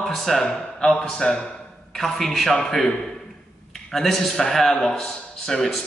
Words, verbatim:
Alpacem, Alpacem, caffeine shampoo, and this is for hair loss, so it's